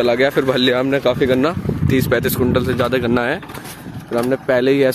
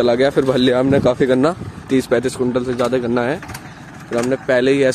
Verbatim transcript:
चला गया। फिर भले हमने काफ़ी गन्ना तीस पैंतीस कुंटल से ज़्यादा गन्ना है, फिर हमने पहले ही